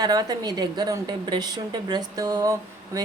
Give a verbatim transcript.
తర్వాత మీ దగ్గర ఉంటే బ్రష్ ఉంటే బ్రష్తో